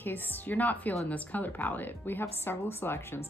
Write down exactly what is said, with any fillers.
In case you're not feeling this color palette, we have several selections